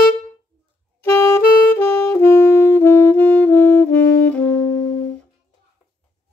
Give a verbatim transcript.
(no speech)